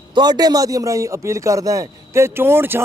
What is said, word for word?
ਤੁਹਾਡੇ ਮਾਧਿਅਮ ਰਾਹੀਂ ਅਪੀਲ ਕਰਦਾ ਤੇ ਚੋਣ